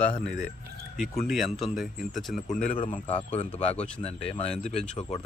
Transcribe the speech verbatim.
ఉదాహరణ ఇదే. ఈ కుండీ ఎంత ఉంది, ఇంత చిన్న కుండీలు కూడా మనకు ఆకుకూర ఎంత బాగా వచ్చిందంటే మనం ఎందుకు పెంచుకోకూడదు?